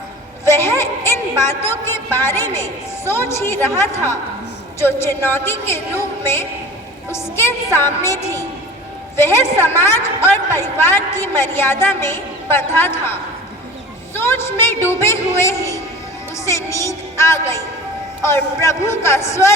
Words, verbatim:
वह इन बातों के बारे में सोच ही रहा था जो चुनौती के रूप में उसके सामने थी। वह समाज और परिवार की मर्यादा में बंधा था। सोच में डूबे हुए ही उसे नींद आ गई और प्रभु का स्वर